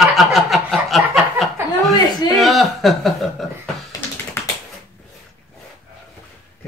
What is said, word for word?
No, it is.